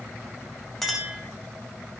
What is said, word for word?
(no speech)